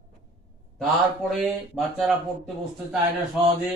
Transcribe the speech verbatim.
তারপরে বাচ্চারা পড়তে বসতে চায় না সহজে।